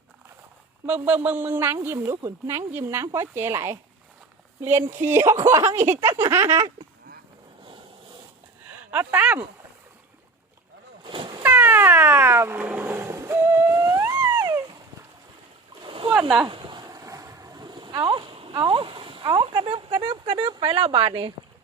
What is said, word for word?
เบิ่งเบิ่งเบิ่งมึงนั่งยิ้มดูคุณนั่งยิ้มนั่งพอใจไหลเรียนขี่เอาของอีกตั้งหากเอาตามตามขวนน่ะเอาเอาเอากระดึบกระดึบกระดึบไปแล้วบาทนี่